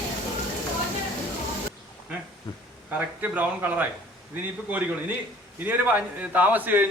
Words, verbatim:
Correct brown കളറായി. ഇതിനിപ്പോ കോരിക്കണം. ഇനി ഇനി ഒരു താമസിച്ച് കഴിഞ്ഞ്